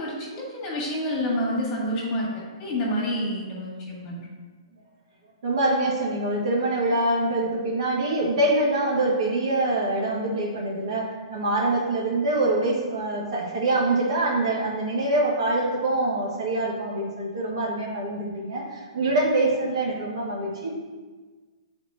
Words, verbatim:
ஒரு சின்ன சின்ன விஷயங்கள் நம்ம வந்து சந்தோஷமா இருக்கிறதுக்கு இந்த மாரி நம்ம விஷயம் பண்றோம். ரொம்ப அருமையா சொன்னீங்க. ஒரு திருமண விழான்றதுக்கு பின்னாடி உடைகள் தான் வந்து ஒரு பெரிய இடம் வந்து ப்ளே பண்ணுதுல்ல. நம்ம ஆரம்பத்துல இருந்து ஒரு உடை ஸ் அ ச சரியா அமைஞ்சுட்டா, அந்த அந்த நினைவே காலத்துக்கும் சரியா இருக்கும் அப்படின்னு சொல்லிட்டு ரொம்ப அருமையா பகிர்ந்துக்கிட்டீங்க. உங்களுடன் பேசுனதுல எனக்கு ரொம்ப மகிழ்ச்சி.